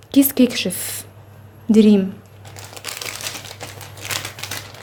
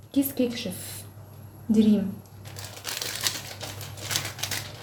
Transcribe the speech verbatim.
كيس كيكشف دريم.